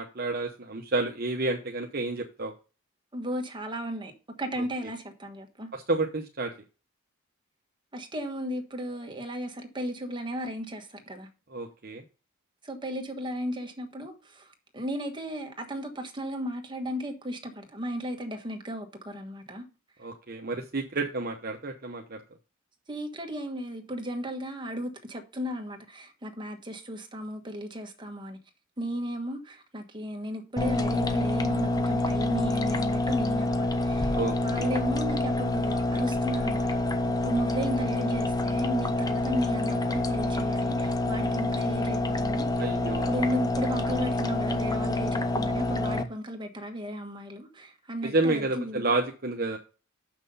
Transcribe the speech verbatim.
మాట్లాడాల్సిన అంశాలు ఏవి అంటే గనుక ఏం జెప్తావు? అబ్బో! చాలా ఉన్నాయి. ఒకటంటే ఓకే. ఎలా చెప్తాను జెప్పు. ఫస్ట్ ఒకటి నుంచి స్టార్ట్ చెయి. ఫస్ట్ ఏముంది ఇప్పుడు ఎలా చేస్తారు పెళ్లి చూపులనేవి అరేంజ్ చేస్తారు కదా! ఓకే. సో, పెళ్లి చూపులు అరేంజ్ చేసినప్పుడు నేనైతే అతనితో పర్సనల్‌గా మాట్లాడడానికే ఎక్కువ ఇష్టపడతా. మా ఇంట్లో అయితే డెఫినిట్‌గా ఒప్పుకోరనమాట. ఓకే. మరి సీక్రెట్‌గా మాట్లాడతావా? ఎట్లా మాట్లాడతావు? సీక్రెట్‌గా ఏం లేదు. ఇప్పుడు జనరల్‌గా అడుగుత్ చెప్తున్నారనమాట. నాకు మ్యాచెస్ చూస్తాము, పెళ్లి చేస్తాము అని. నేనేమో నాకీ నేనిప్పుడే రెడీగా లేను. నాకు కొంచెం టైం ఇయ్యండి అన్నట్టు నేననమాట. ఓకే. వాళ్ళేమో నాకప్పుడు అరుస్తున్నారనమాట. ఇప్పుడు నువ్వే ఇంత లేట్ చేస్తే నీ తర్వాత మీ అన్నకి కూడా పెళ్లి చేయాలి. వాడికి ఇంకా ఏజ్ అయిపోతుంది. అయ్యో! ఇప్పుడు నువ్వు ఇప్పుడు వంకలు పెడుతున్నావు కదా! వేరే వాళ్ళ ఏజ్ ఎక్కువ ఉందని. అప్పుడు వాడికి వంకలు పెట్టరా వేరే అమ్మాయిలు అన్నట్టు నిజమే గదా! కొంచెం అడుగుతుంది. లాజిక్ ఉంది గదా!